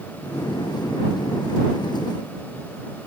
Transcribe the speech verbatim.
(no speech)